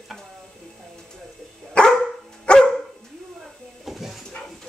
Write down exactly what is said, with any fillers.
Tomorrow she'll be playing throughout the show.